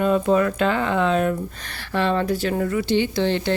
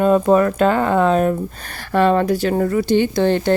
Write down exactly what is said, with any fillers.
পরোটা আর আমাদের জন্য রুটি। তো এটা